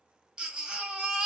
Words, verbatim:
(no speech)